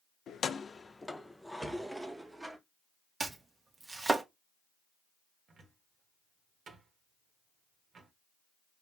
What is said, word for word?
(no speech)